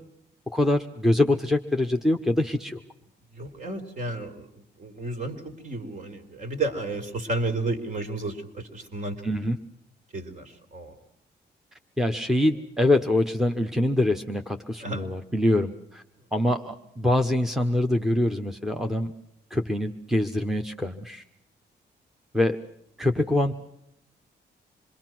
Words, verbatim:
o kadar göze batacak derecede yok ya da hiç yok. Yok, evet, yani, o o yüzden çok iyi bu, hani. E, bir de, eee, sosyal medyada imajımız açı açısından Hı çok hı. iyi kediler. O Ya, şeyi evet, o açıdan ülkenin de resmine katkı sunuyorlar, biliyorum. Ama a bazı insanları da görüyoruz mesela, adam köpeğini gezdirmeye çıkarmış ve köpek o an